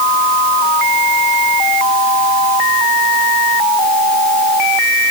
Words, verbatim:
(no speech)